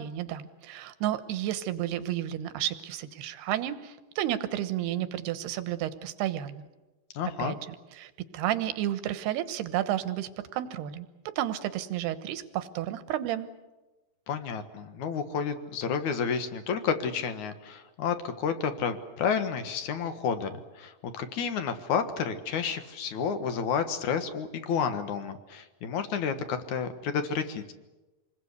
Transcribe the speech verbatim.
изменения, да. Но если были выявлены ошибки в содержании, то некоторые изменения придется соблюдать постоянно. Ага, Опять же, питание и ультрафиолет всегда должны быть под контролем, потому что это снижает риск повторных проблем. понятно. Ну, выходит, здоровье зависит не только от лечения, а от какой-то прав- правильной системы ухода. Вот какие именно факторы чаще всего вызывают стресс у игуаны дома? И можно ли это как-то предотвратить?